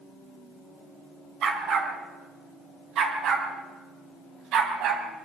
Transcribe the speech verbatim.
(no speech)